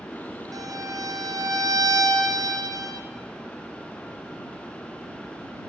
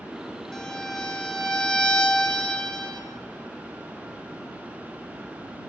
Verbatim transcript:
(no speech)